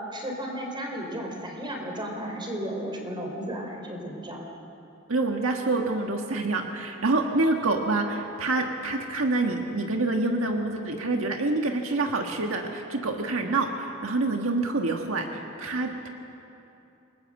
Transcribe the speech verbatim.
是放在家里这种散养的状态，还是有什么笼子啊，还是怎么着？我觉得我们家所有动物都散养，然后那个狗吧，它它看到你你跟这个鹰在屋子里，它就觉得哎你给它吃啥好吃的，这狗就开始闹，然后那个鹰特别坏，它。